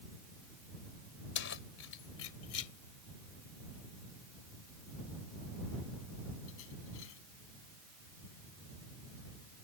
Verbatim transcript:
(no speech)